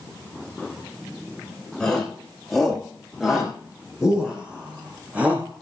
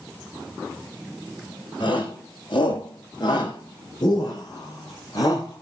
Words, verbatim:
(no speech)